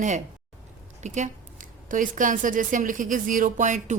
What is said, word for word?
है, ठीक है। तो इसका आंसर जैसे हम लिखेंगे ज़ीरो पॉइंट टू,